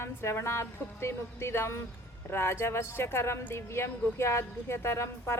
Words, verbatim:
శ్రవణాద్భుక్తి ముక్తిదం రాజవశ్యకరం దివ్యం గుహ్యాద్గుహ్యతరం పరం